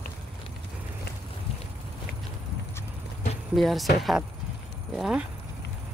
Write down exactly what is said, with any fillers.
biar sehat ya.